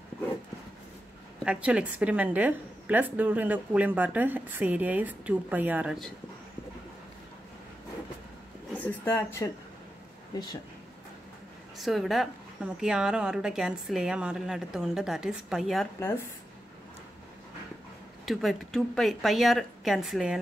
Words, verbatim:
actual experiment plus during the cooling part, its area is two pi r h. This is the actual vision. So ഇവിടെ നമുക്ക് ഈ r r ഇവിടെ cancel ചെയ്യാം, r ൽ അടുത്തുകൊണ്ട്, that is pi r plus two pi, two pi, pi r cancel ചെയ്യാം.